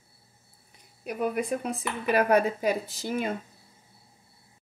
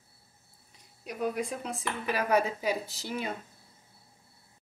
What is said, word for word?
Eu vou ver se eu consigo gravar de pertinho.